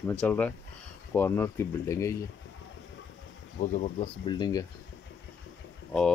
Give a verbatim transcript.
में चल रहा है। कॉर्नर की बिल्डिंग है ये, बहुत ज़बरदस्त बिल्डिंग है। और